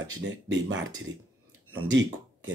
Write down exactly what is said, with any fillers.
ne dei martiri. Non dico che